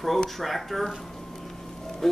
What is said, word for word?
protractor